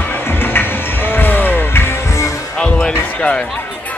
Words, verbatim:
Oh, all the way to the sky.